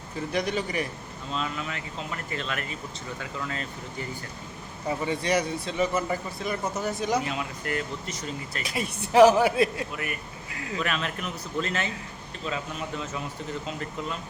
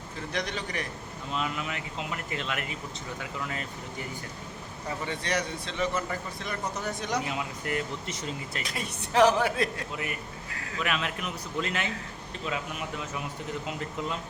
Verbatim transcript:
ফেরত দিয়ে দিল কি রে? আমার নামে নাকি কোম্পানি থেকে লারি রিপোর্ট ছিল, তার কারণে ফেরত দিয়ে দিয়েছে। তারপরে যে এজেন্সির লোক কন্ট্যাক্ট করছিল কত চাইছিল? আমি আমার কাছে বত্রিশশো রিঙ্গিত চাইছি। পরে পরে আমি আর কোনো কিছু বলি নাই, পরে আপনার মাধ্যমে সমস্ত কিছু কমপ্লিট করলাম।